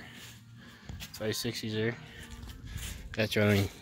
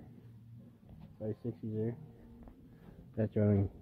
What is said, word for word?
five sixties there. Got your own